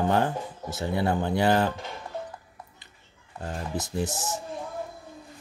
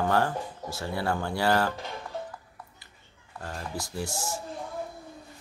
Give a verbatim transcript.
nama, misalnya namanya uh, bisnis